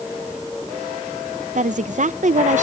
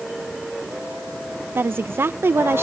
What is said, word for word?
That is exactly what I